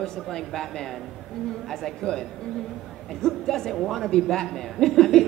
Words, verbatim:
close to playing Batman mm-hmm. as I could. Mm-hmm. And who doesn't want to be Batman? I mean,